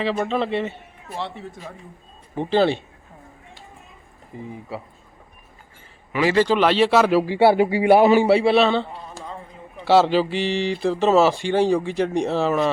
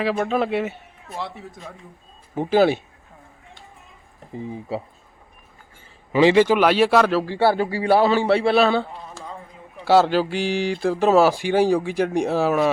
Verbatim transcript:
ਕਿ ਵੱਢਣ ਲੱਗੇ ਵੇ ਆਤੀ ਵਿੱਚ ਸਾਰੀ ਉਹ ਬੂਟਿਆਂ ਵਾਲੀ ਠੀਕ ਆ ਹੁਣ ਇਹਦੇ ਚੋਂ ਲਾਈਏ ਘਰ ਜੋਗੀ ਘਰ ਜੋਗੀ ਵੀ ਲਾ ਹੋਣੀ ਬਾਈ ਪਹਿਲਾਂ ਹਨਾ ਘਰ ਜੋਗੀ ਤੇ ਉਧਰ ਮਾਸੀ ਰਾਹੀਂ ਜੋਗੀ ਚੜਨੀ ਆਪਣਾ